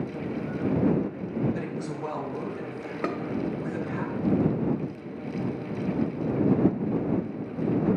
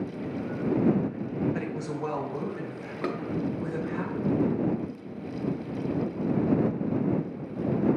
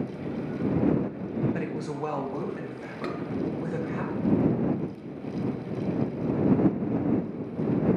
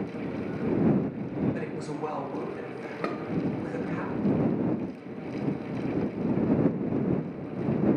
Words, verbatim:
But it was a well-woven with a pattern.